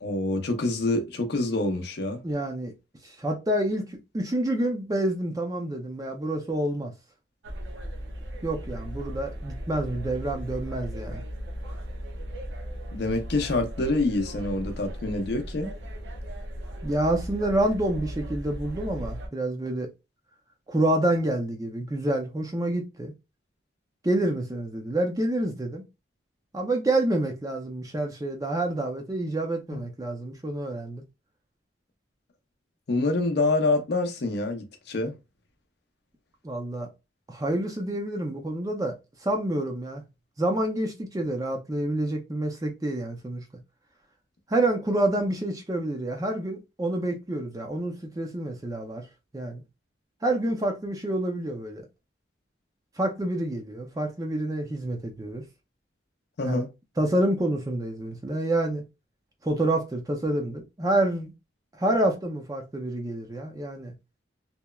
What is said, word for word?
Oo, çok hızlı çok hızlı olmuş ya. Yani hatta ilk üçüncü gün bezdim, tamam dedim ya, burası olmaz. Yok yani, burada gitmez, bu devrem dönmez yani. Demek ki şartları iyi, seni orada tatmin ediyor ki. Ya aslında random bir şekilde buldum ama biraz böyle kuradan geldi gibi. Güzel, hoşuma gitti. Gelir misiniz dediler. Geliriz dedim. Ama gelmemek lazımmış her şeye. Daha her davete icap etmemek lazımmış. Onu öğrendim. Umarım daha rahatlarsın ya gittikçe. Valla hayırlısı diyebilirim bu konuda da, sanmıyorum ya. Zaman geçtikçe de rahatlayabilecek bir meslek değil yani sonuçta. Her an kuradan bir şey çıkabilir ya. Her gün onu bekliyoruz ya. Onun stresi mesela var. Yani her gün farklı bir şey olabiliyor böyle. Farklı biri geliyor. Farklı birine hizmet ediyoruz. Hı Yani hı. tasarım konusundayız mesela. Yani fotoğraftır, tasarımdır. Her her hafta mı farklı biri gelir ya? Yani